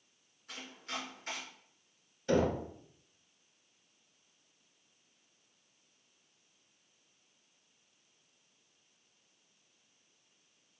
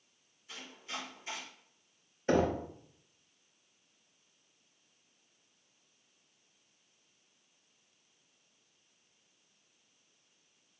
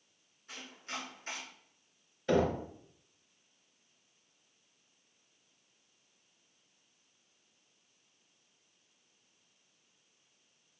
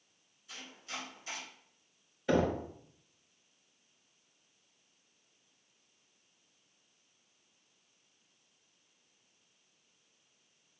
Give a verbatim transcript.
(no speech)